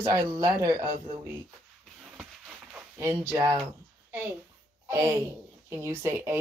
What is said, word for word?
Our letter of the week. Angel. A. A. Can you say A?